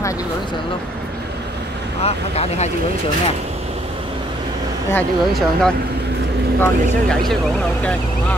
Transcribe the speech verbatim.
hai triệu rưỡi sườn luôn. Đó, tất cả thì hai triệu rưỡi sườn nha. Đây hai triệu rưỡi sườn thôi. Con về xíu gãy xíu ruộng là ok. Đó.